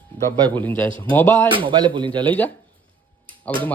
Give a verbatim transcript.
ડબ્બાએ ભૂલીને જાય છે મોબાઈલ મોબાઈલે ભૂલીને જાય લઈ જા આ બધું